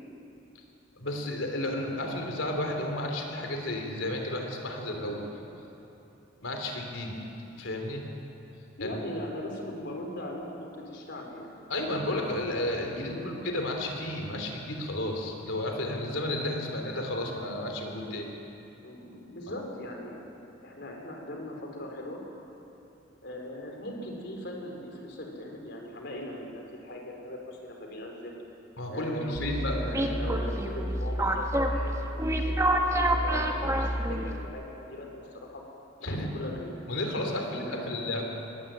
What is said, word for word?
بس ال- عارف اللي بيزعل الواحد إن ما عادش في حاجات زي زمان الواحد يسمعها زي الأول، ما عادش في جديد، فاهمني؟ يعني يعني انا بس كنت برد على نقطه الشعب يعني. ايوه انا بقول لك ال- الجديد كله كده، ما عادش فيه ما عادش فيه جديد خلاص، لو عارف ان الزمن اللي احنا سمعناه ده خلاص ما ما عادش موجود تاني. مم. بالظبط يعني. احنا احنا حضرنا فتره حلوه. آه، ممكن في فن نضيف لسه بيتعمل، يعني حماقي لما بينزل حاجة، تامر حسني لما بينزل. ما هو كل آه، فين وفين بقى، الشريط فاهمني؟ آه، الشريط اللي هو مثلا الساعة اتنين الظهر بتاع منير، أنا بحب منير أوي الصراحة. بحب كل أغانيه. منير خلاص قفل قفل اللعبه.